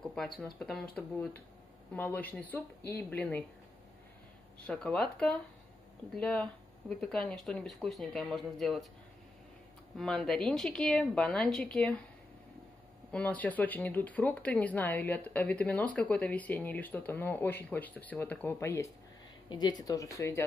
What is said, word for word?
покупать у нас, потому что будет молочный суп и блины. Шоколадка для выпекания, что-нибудь вкусненькое можно сделать. Мандаринчики, бананчики. У нас сейчас очень идут фрукты, не знаю, или витаминоз какой-то весенний, или что-то, но очень хочется всего такого поесть. И дети тоже все едят.